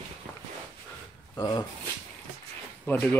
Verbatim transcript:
Uh, what to go?